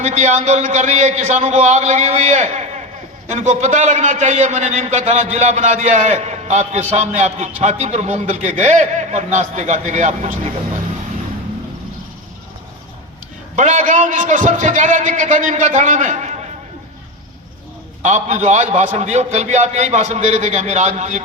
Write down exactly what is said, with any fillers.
समिति आंदोलन कर रही है, किसानों को आग लगी हुई है, इनको पता लगना चाहिए। मैंने नीम का थाना जिला बना दिया है, आपके सामने आपकी छाती पर मूंग दल के गए और नाचते गाते गए, आप कुछ नहीं कर पाए। बड़ा गांव जिसको सबसे ज्यादा दिक्कत है नीम का थाना में, आपने जो आज भाषण दिया, कल भी आप यही भाषण दे रहे थे कि हमें राजनीति